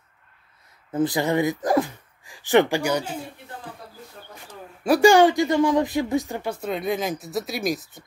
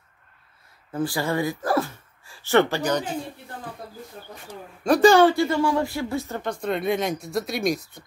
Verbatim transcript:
Там Миша говорит, ну, что поделать? Ну да, вот это мы вообще быстро построили, гляньте, за три месяца.